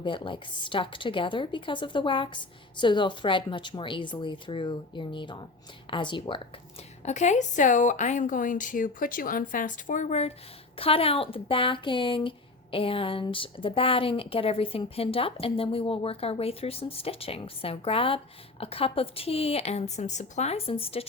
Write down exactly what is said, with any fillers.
bit like stuck together because of the wax, so they'll thread much more easily through your needle as you work. Okay, so I am going to put you on fast forward, cut out the backing and the batting, get everything pinned up, and then we will work our way through some stitching. So grab a cup of tea and some supplies and stitch